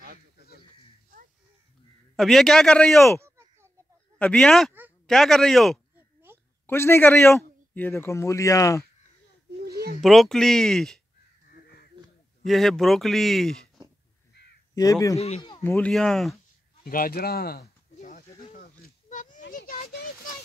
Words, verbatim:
अभिया क्या कर रही हो? अभिया क्या कर रही हो? कुछ नहीं कर रही हो। ये देखो मूलियाँ, ब्रोकली, ये है ब्रोकली, ये भी मूलियाँ, गाजरा।